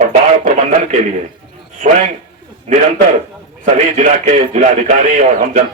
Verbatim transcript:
और बाढ़ प्रबंधन के लिए स्वयं निरंतर सभी जिला के जिलाधिकारी और हम जन